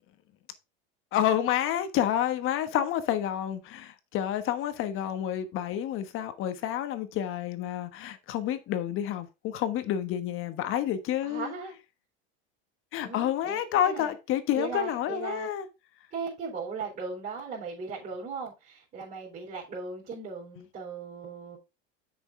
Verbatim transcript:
Ừ, má, trời ơi, má sống ở Sài Gòn, trời ơi, sống ở Sài Gòn mười bảy, mười sáu mười sáu năm trời mà không biết đường đi học, cũng không biết đường về nhà, vãi thiệt chứ. Hả? Ủa, Ừ, má, vậy coi ha? coi, chịu chịu Vậy hông có là nổi vậy luôn là á. cái cái vụ lạc đường đó là mày bị lạc đường, đúng hông? Là mày bị lạc đường trên đường từ